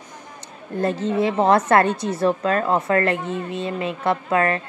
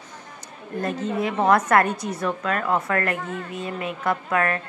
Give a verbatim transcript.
लगी हुई है। बहुत सारी चीज़ों पर ऑफ़र लगी हुई है, मेकअप पर,